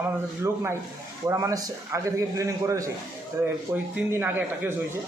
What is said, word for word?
আমাদের লোক নাই, ওরা মানে আগে থেকে প্ল্যানিং করে গেছে। ওই তিন দিন আগে একটা কেস হয়েছে।